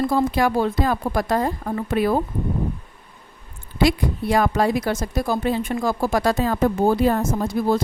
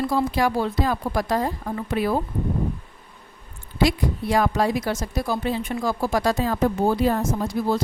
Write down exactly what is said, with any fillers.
इनको हम क्या बोलते हैं आपको पता है, अनुप्रयोग, ठीक, या अप्लाई भी कर सकते हैं। कॉम्प्रिहेंशन को आपको पता था, यहाँ पे बोध या समझ भी बोल